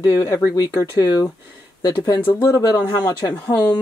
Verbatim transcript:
do every week or two. That depends a little bit on how much I'm home.